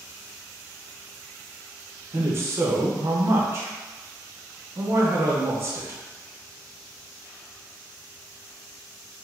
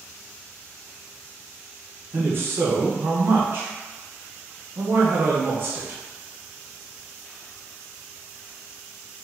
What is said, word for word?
And if so, how much? And why had I lost it?